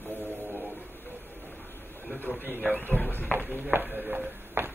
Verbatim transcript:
ومتروبين يعني ترومبوسيتوبينيا